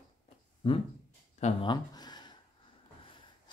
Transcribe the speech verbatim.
Hı? Tamam.